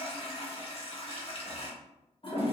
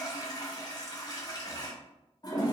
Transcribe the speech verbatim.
(no speech)